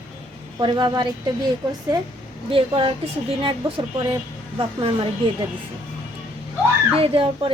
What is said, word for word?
পরে বাবা আরেকটা বিয়ে করছে, বিয়ে করার কিছুদিন এক বছর পরে বাপ মা আমার বিয়ে দিয়ে দিছে। বিয়ে দেওয়ার পরে